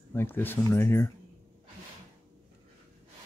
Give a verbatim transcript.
like this one right here.